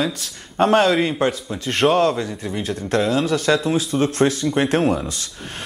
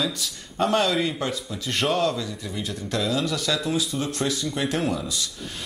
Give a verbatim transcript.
A maioria em participantes jovens, entre vinte a trinta anos, exceto um estudo que foi cinquenta e um anos.